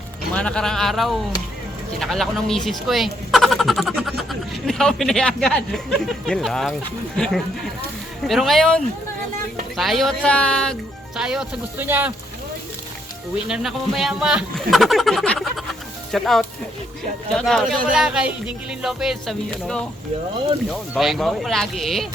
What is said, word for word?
Yung mga nakarang araw, sinakal ako ng misis ko eh. Hindi ako pinayagan. Yun lang. Pero ngayon, sayo at sa, sayo at sa gusto niya, uwi na rin ako mamaya-ma. Shout out. Shout out ka pala kay Jinky Lynn Lopez sa misis ko. Yun. Yun. Kaya ko palagi eh.